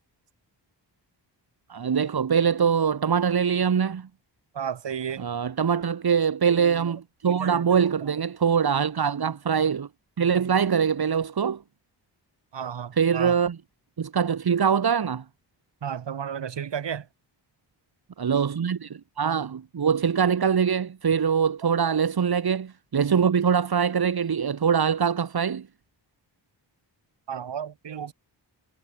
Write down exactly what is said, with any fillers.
अ, देखो पहले तो टमाटर ले लिए हमने। हाँ सही है। अ, टमाटर के पहले हम थोड़ा बॉईल कर देंगे, थोड़ा हल्का हल्का फ्राई, पहले फ्राई करेंगे पहले उसको। हाँ हाँ फिर हाँ। अ, उसका जो छिलका होता है ना। हाँ टमाटर का छिलका क्या? हेलो सुने थे? हाँ, वो छिलका निकाल देंगे। फिर वो थोड़ा लहसुन लेके, लहसुन को भी थोड़ा फ्राई करेंगे, डी- थोड़ा हल्का हल्का फ्राई। हाँ और फिर